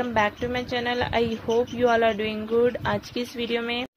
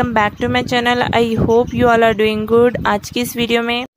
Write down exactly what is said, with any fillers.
Welcome back to my channel. I hope you all are doing good. आज की इस video में